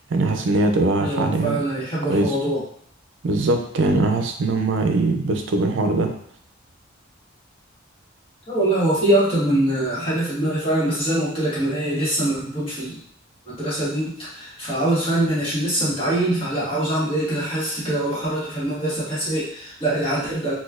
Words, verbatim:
يعني حاسس إن هي هتبقى أيوة فعالية فعلا يحبوا كويس. الموضوع. بالظبط، يعني أنا حاسس إن هما هيتبسطوا بالحوار ده. لا والله هو في أكتر من حاجة في دماغي فعلا، بس زي ما قلت لك أنا إيه لسه مربوط في المدرسة دي، فعاوز فاهم يعني عشان لسه متعين، فلا عاوز أعمل إيه كده، حاسس كده وأحرك في المدرسة بحيث إيه لا العيال تبدأ